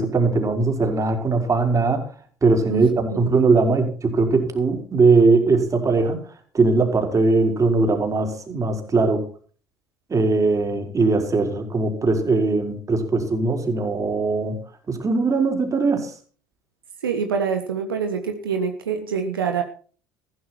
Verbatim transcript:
Exactamente, no vamos a hacer nada con afán, nada, pero sí necesitamos un cronograma y yo creo que tú de esta pareja tienes la parte del cronograma más, más claro eh, y de hacer como pres- eh, presupuestos, no, sino los cronogramas de tareas. Sí, y para esto me parece que tiene que llegar a